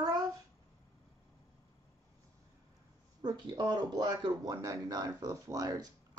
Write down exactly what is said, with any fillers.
of. Rookie auto black out of one ninety-nine for the Flyers,